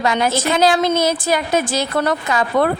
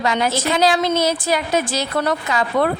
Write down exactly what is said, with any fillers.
বানাচ্ছি। এখানে আমি নিয়েছি একটা যে কোনো কাপড়,